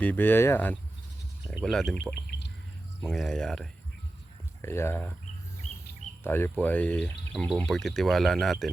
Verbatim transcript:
bibiyayaan, eh, wala din po mangyayari. Kaya tayo po ay ang buong pagtitiwala natin